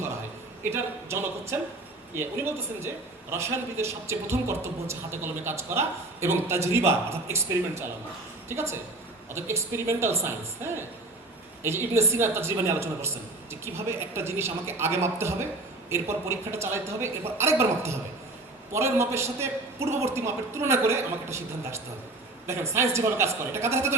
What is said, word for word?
ধরা হয়। এটার জনক হচ্ছেন ইয়ে উনি বলতেছেন যে রসায়নবিদের সবচেয়ে প্রথম কর্তব্য হচ্ছে হাতে কলমে কাজ করা এবং তাজরিবা অর্থাৎ এক্সপেরিমেন্ট চালানো, ঠিক আছে, অর্থাৎ এক্সপেরিমেন্টাল সায়েন্স। হ্যাঁ, এই যে ইবনে সিনা তাজরিবা নিয়ে আলোচনা করছেন যে কীভাবে একটা জিনিস আমাকে আগে মাপতে হবে, এরপর পরীক্ষাটা চালাইতে হবে, এরপর আরেকবার মাপতে হবে, পরের মাপের সাথে পূর্ববর্তী মাপের তুলনা করে আমাকে একটা সিদ্ধান্তে আসতে হবে। দেখেন সায়েন্স যেভাবে কাজ করে এটা কাদের হাতে